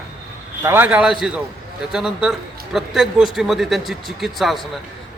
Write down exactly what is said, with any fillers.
तळागाळाशी जाऊन त्याच्यानंतर प्रत्येक गोष्टीमध्ये त्यांची चिकित्सा असणं,